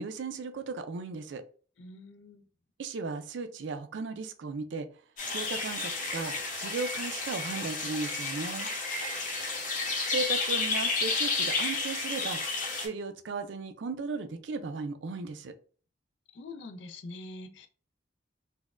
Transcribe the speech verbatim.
優先することが多いんです。うーん。医師は数値や他のリスクを見て、経過観察か治療開始かを判断するんですよね。生活を見直して数値が安定すれば、薬を使わずにコントロールできる場合も多いんです。そうなんですね。